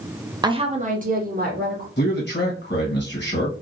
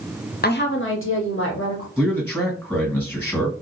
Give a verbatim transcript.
I have an idea you might run across. Clear the track, cried Mister Sharp.